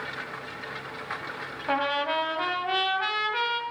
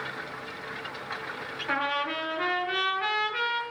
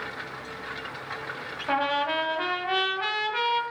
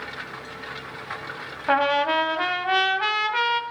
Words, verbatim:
(no speech)